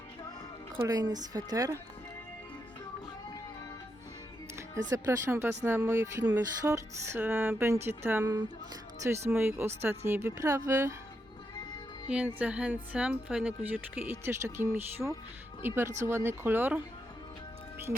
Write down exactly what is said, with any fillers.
Kolejny sweter. Zapraszam Was na moje filmy shorts. Będzie tam coś z mojej ostatniej wyprawy, więc zachęcam. Fajne guziczki i też taki misiu i bardzo ładny kolor.